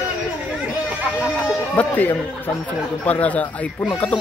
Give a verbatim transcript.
Bati ang Samsung kumpara sa iPhone. Ang katong